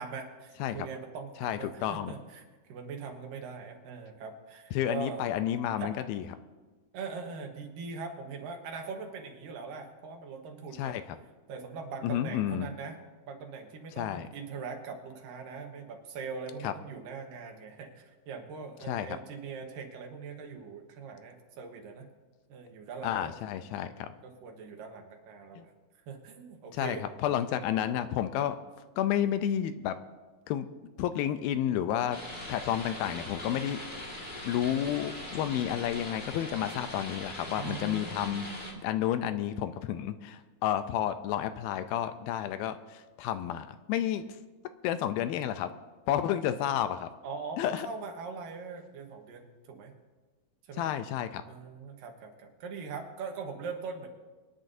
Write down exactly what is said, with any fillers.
ทำไหมคือใช่ครับไงมันต้องใช่ทำอะ ถูกต้อง คือมันไม่ทำก็ไม่ได้อะเออครับคือก็อันนี้ไปอันนี้มามันครับ ก็ดีครับเออเออเออดีดีครับผมเห็นว่าอนาคตมันเป็นอย่างนี้อยู่แล้วแหละเพราะว่ามันลดต้นทุนใช่เนาะครับแต่สำหรับบางตำแหน่งอืมอืมเท่านั้นนะบางตำแหน่งที่ไม่ต้อใช่งอินเทอร์แอคกับลูกค้านะไม่แบบเซลล์อะไรพวกนี้ต้องอยู่ครับหน้างานไงอย่างพวกเอ่อใช่ครับเอนจิเนียร์เทคอะไรพวกนี้ก็อยู่ข้างหลังเนี่ยเซอร์วิสนะเอออยู่ด้านหลัอ่างใช่ใช่ครับก็ควรจะอยู่ด้านหลังตั้งนานแล้วนะโอเคใช่ครับเพราะหลังจากอันนั้นน่ะผมก็ก็ไม่ไม่ได้แบบคือพวก ลิงก์อิน หรือว่าแพลตฟอร์มต่างๆเนี่ยผมก็ไม่ได้รู้ว่ามีอะไรยังไงก็เพิ่งจะมาทราบตอนนี้แหละครับว่ามันจะมีทำอันนู้นอันนี้ผมก็เพิ่งเอ่อพอลองแอพพลายก็ได้แล้วก็ทำมาไม่สักเดือนสองเดือนนี่เองแหละครับเพราะเพิ่งจะทราบอะครับ อ๋อเพิ่งเข้ามาเอาไลน์เดือนสองเดือนถูกไหมใช่ไหมใช่ใช่ครับ เออครับครับครับก็ดีครับก็ก็ผมเริ่มต้นเหมือน